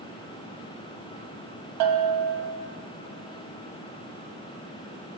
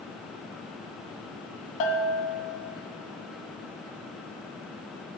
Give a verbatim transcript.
(no speech)